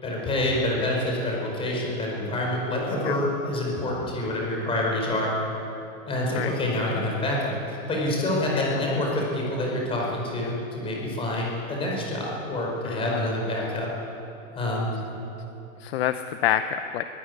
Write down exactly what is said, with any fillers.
Better pay, better benefits, better location, better environment, whatever is important to you, whatever your priorities are. And it's like, Right. okay, now I don't have backup. But you still have that network of people that you're talking to to maybe find the next job or to have another backup. Um, So that's the backup, like